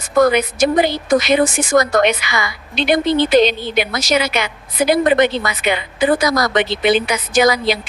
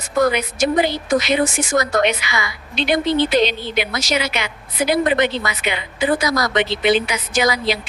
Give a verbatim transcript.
Polres Jember Ibtu Heru Siswanto S H, didampingi T N I dan masyarakat, sedang berbagi masker, terutama bagi pelintas jalan yang